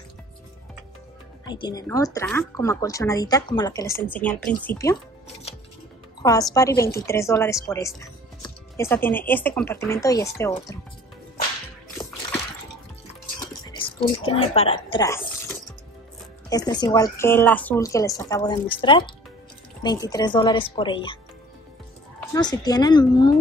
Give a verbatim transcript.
Ahí tienen otra, como acolchonadita, como la que les enseñé al principio. Crossbody, veintitrés dólares por esta. Esta tiene este compartimento y este otro. Escúlquenle para atrás. Este es igual que el azul que les acabo de mostrar. veintitrés dólares por ella. No, si tienen muy